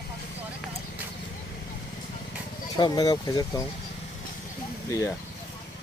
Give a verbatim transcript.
ชอบไหมครับไข่จักรตองดีอ่ะ